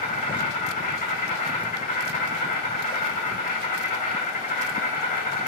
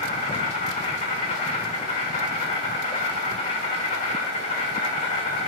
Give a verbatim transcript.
(no speech)